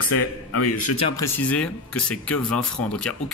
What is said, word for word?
C'est... Ah oui, je tiens à préciser que c'est que vingt francs, donc il n'y a aucune